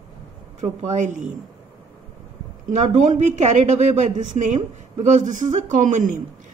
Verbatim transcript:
propylene. Now don't be carried away by this name because this is a common name.